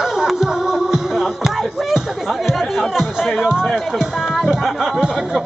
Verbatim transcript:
Fai questo che si vede la birra, tre volte che ballano.